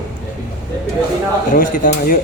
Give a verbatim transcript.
Terus kita lanjut